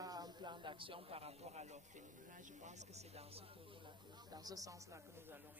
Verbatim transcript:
Un plan d'action par rapport à l'orphelinat, je pense que c'est dans ce, dans ce sens-là que nous allons